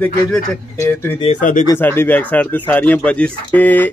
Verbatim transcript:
ਦੇ ਕੇਜ ਵਿੱਚ ਇਹ ਤੁਸੀਂ ਦੇਖ ਸਕਦੇ ਹੋ ਕਿ ਸਾਡੀ ਬੈਕ ਸਾਈਡ ਤੇ ਸਾਰੀਆਂ ਬਜਿਸ ਤੇ